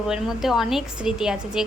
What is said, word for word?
এর মধ্যে অনেক স্মৃতি আছে যে